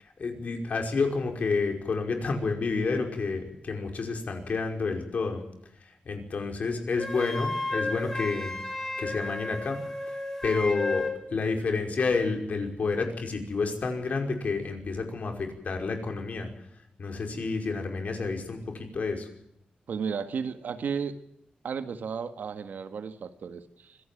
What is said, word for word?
Eh, di- Ha sido como que Colombia tan buen vividero que, que muchos se están quedando del todo. Entonces es bueno, es bueno que, que se amañen acá, pero la diferencia del, del poder adquisitivo es tan grande que empieza como a afectar la economía. No sé si, si en Armenia se ha visto un poquito de eso. Pues mira, aquí, aquí han empezado a generar varios factores.